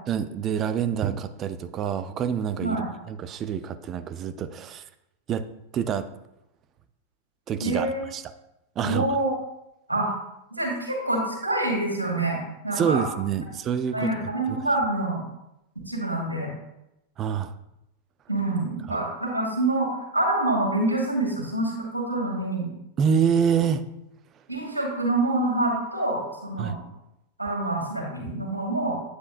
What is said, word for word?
うん、で、ラベンダー買ったりとか、他にもなんかいろ、なんか種類買ってなんかずっとやってた時がありました。あの、おー。あ、じゃあ結構近いですよね。なんそうですか、ね。そういうことやっね、てましホームサーブの一部なんで。た。あうん。いや、あ。だからそのアロマを勉強するんですよ。その資格を取るのに。ええ飲食の方のハーブと、そーはい。のアロマセラピーの方も